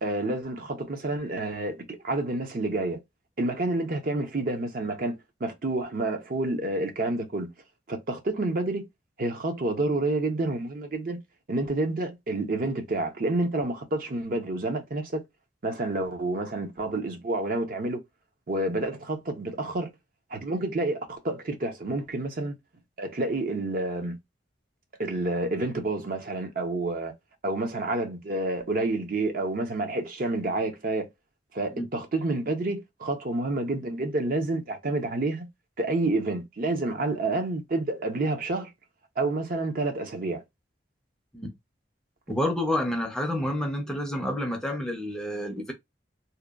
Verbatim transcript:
آه، لازم تخطط مثلا آه، بك- عدد الناس اللي جايه، المكان اللي انت هتعمل فيه ده مثلا مكان مفتوح مقفول، آه، الكلام ده كله. فالتخطيط من بدري هي خطوه ضروريه جدا ومهمه جدا ان انت تبدا الايفنت بتاعك، لان انت لو ما خططتش من بدري وزنقت نفسك، مثلا لو مثلا فاضل اسبوع وناوي تعمله وبدات تخطط متاخر، هت ممكن تلاقي اخطاء كتير تحصل. ممكن مثلا تلاقي الايفنت باظ مثلا، او او مثلا عدد آه، قليل جه، او مثلا ما لحقتش تعمل دعايه كفايه. فالتخطيط من بدري خطوه مهمه جدا جدا لازم تعتمد عليها في اي ايفنت. لازم على الاقل تبدا قبلها بشهر او مثلا ثلاث اسابيع. وبرضه بقى من الحاجات المهمة إن أنت لازم قبل ما تعمل ال- الإيفنت